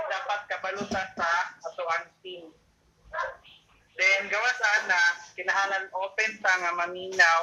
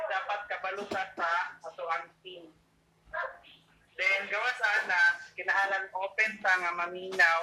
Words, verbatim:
dapat kabaluta sa atoang team. Then gawa sana kinahanglan open ta nga maminaw